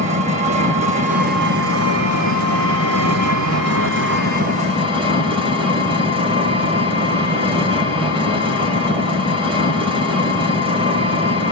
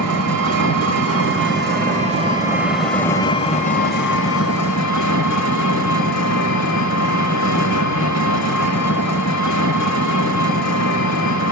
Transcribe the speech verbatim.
(no speech)